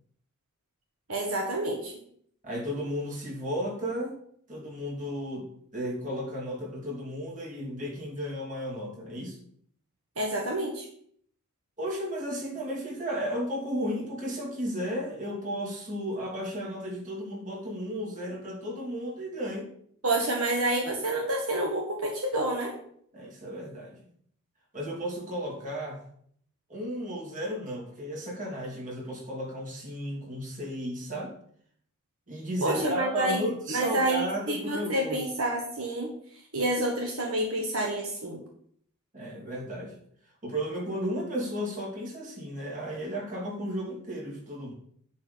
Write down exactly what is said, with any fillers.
Exatamente. Aí todo mundo se vota, todo mundo eh, coloca nota para todo mundo e vê quem ganhou a maior nota, é isso? Exatamente. Poxa, mas assim também fica é um pouco ruim, porque se eu quiser, eu posso abaixar a nota de todo mundo, boto um, um zero para todo mundo e ganho. Poxa, mas aí você não tá sendo um bom competidor, né? É, isso é verdade. Mas eu posso colocar um ou zero, não, porque aí é sacanagem, mas eu posso colocar um cinco, um seis, sabe? E dizer, Poxa, mas tava aí, muito mas aí salgado se pro meu você gosto. pensar assim e as outras também pensarem assim. É verdade. O problema é quando uma pessoa só pensa assim, né? Aí ele acaba com o jogo inteiro de todo mundo.